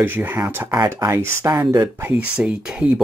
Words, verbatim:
shows you how to add a standard P C keyboard